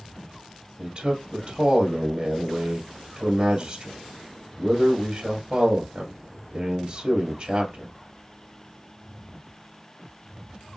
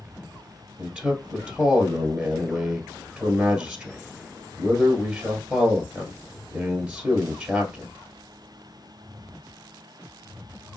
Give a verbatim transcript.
and took the tall young man away to a magistrate, whither we shall follow him in an ensuing chapter.